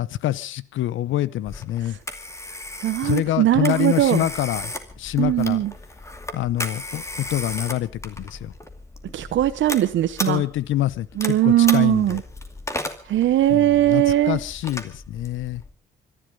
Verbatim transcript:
懐かしく覚えてますね。それが隣の島から島から、うん、あの音が流れてくるんですよ。聞こえちゃうんですね。島聞こえてきますね。結構近いんで。へー、うん、懐かしいですね。